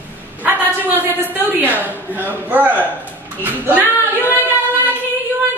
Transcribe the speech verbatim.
I thought you was at the studio. Uh, bruh. Here you go. No, you ain't got